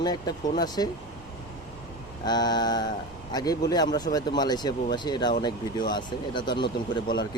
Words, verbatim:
একটা ফোন আসে আগেই বলি আমরা সবাই তো মালয়েশিয়া প্রবাসী, এটা অনেক ভিডিও আছে, এটা তো আর নতুন করে বলার